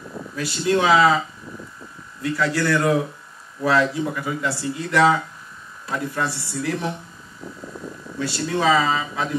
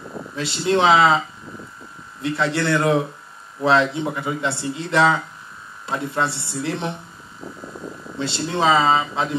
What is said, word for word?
Mheshimiwa Vika General wa Jimbo Katoliki la Singida, Padre Francis Silimo, Mheshimiwa Padre